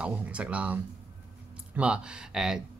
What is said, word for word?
酒紅色啦。咁啊誒